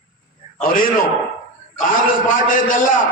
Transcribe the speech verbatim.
ಅವರೇನು ಕಾಂಗ್ರೆಸ್ ಪಾರ್ಟಿ ಇದ್ದಲ್ಲ